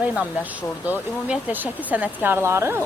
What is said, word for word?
ilə məşhurdur. Ümumiyyətlə, Şəki sənətkarları